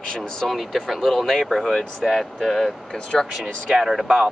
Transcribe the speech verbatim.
So many different little neighborhoods that the construction is scattered about.